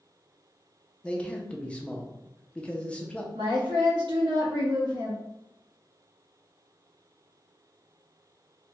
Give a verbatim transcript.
They'd have to be small, because the supply... My friends, do not remove him.